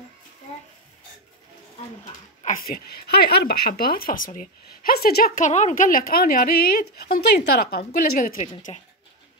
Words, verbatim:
أربعة. عفية، هاي أربع حبات فاصوليا. هسه جاك قرار وقال لك أنا أريد انطيني أنت رقم، قول له إيش قد تريد أنت؟